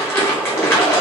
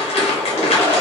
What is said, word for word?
(no speech)